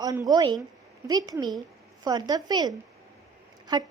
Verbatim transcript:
on going with me for the film.